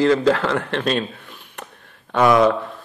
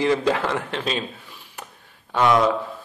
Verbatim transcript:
them down. I mean, uh,